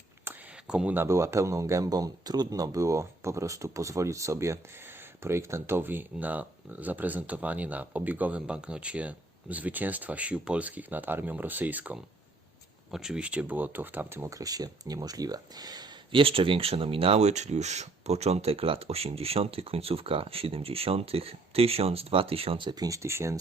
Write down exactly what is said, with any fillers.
Komuna była pełną gębą, trudno było po prostu pozwolić sobie projektantowi na zaprezentowanie na obiegowym banknocie zwycięstwa sił polskich nad armią rosyjską. Oczywiście było to w tamtym okresie niemożliwe. Jeszcze większe nominały, czyli już początek lat osiemdziesiątych, końcówka siedemdziesiątych, tysiąc, dwa tysiące, pięć tysięcy.